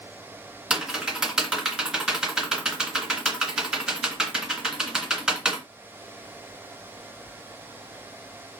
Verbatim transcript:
(no speech)